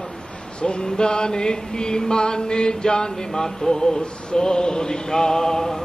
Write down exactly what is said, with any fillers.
Sonda neki mane gianni mato storica.